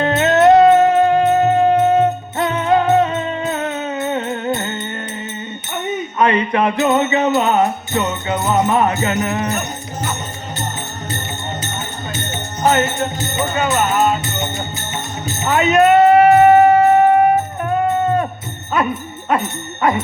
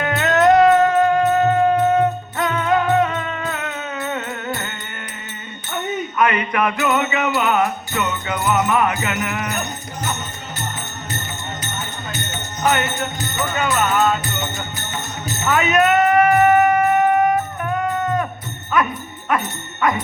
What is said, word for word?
आईचा जोगवा जोगवा मागन आईचा जोगवा जोग आय आई आई आई